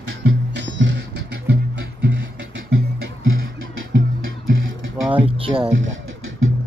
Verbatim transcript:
Vay kelle.